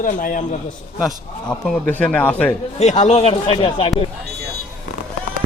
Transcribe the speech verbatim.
নাই আমরা দেশে না আপনাদের দেশে না আছে এই হালুয়া ঘাটের সাইডে আছে আগে